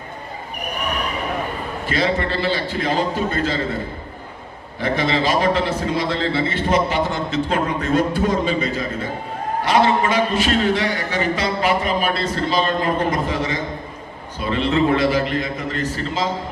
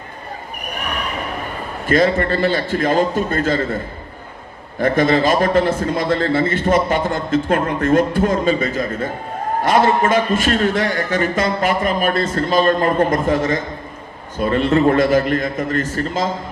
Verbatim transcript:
K R ಪೇಟೆ ಮೇಲೆ actually ಯಾವತ್ತೂ ಬೇಜಾರಿದೆ. ಯಾಕಂದ್ರೆ ರಾಬರ್ಟ್ ಅನ್ನೋ ಸಿನಿಮಾದಲ್ಲಿ ನನಗೆ ಇಷ್ಟವಾದ ಪಾತ್ರ ಬಿತ್ಕೊಂಡ್ರು ಅಂತ ಇವತ್ತು ಅವ್ರ ಮೇಲೆ ಬೇಜಾರಿದೆ. ಆದ್ರೂ ಕೂಡ ಖುಷಿ ಇದೆ, ಯಾಕಂದ್ರೆ ಇಂಥ ಪಾತ್ರ ಮಾಡಿ ಸಿನಿಮಾಗಳು ಮಾಡ್ಕೊಂಡು ಬರ್ತಾ ಇದ್ದಾರೆ. ಸೊ ಅವರೆಲ್ಲರಿಗೂ ಒಳ್ಳೇದಾಗ್ಲಿ. ಯಾಕಂದ್ರೆ ಈ ಸಿನಿಮಾ